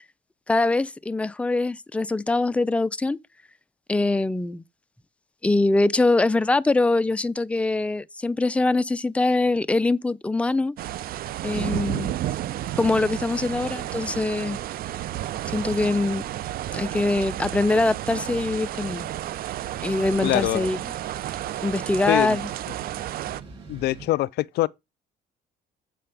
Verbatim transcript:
cada vez y mejores resultados de traducción. Em, y de hecho es verdad, pero yo siento que siempre se va a necesitar el, el input humano, em, como lo que estamos haciendo ahora. Entonces siento que mm, hay que aprender a adaptarse y vivir con ello. Y reinventarse Claro, y sí. investigar. De hecho, respecto a